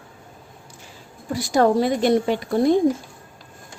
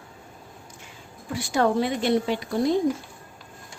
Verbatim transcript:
ఇప్పుడు స్టవ్ మీద గిన్నె పెట్టుకొని